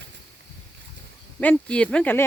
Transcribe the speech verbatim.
แม่นจีดมันก็แล้ว